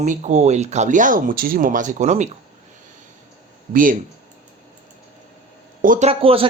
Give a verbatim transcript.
económico el cableado, muchísimo más económico. Bien. Otra cosa